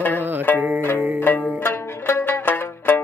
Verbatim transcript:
के।